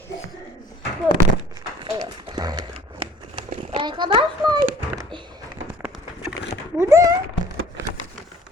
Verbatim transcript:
Arkadaşlar bu ne?